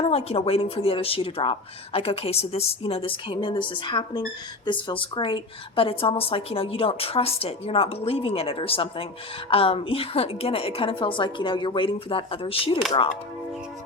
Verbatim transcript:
kind of like, you know, waiting for the other shoe to drop. Like, okay, so this, you know, this came in, this is happening, this feels great, but it's almost like, you know, you don't trust it. You're not believing in it or something. Um, you know, again, it, it kind of feels like, you know, you're waiting for that other shoe to drop.